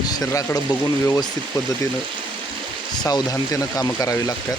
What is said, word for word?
शरीराकडं बघून व्यवस्थित पद्धतीनं सावधानतेनं कामं करावी लागतात.